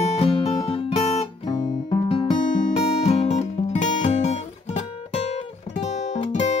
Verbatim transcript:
(no speech)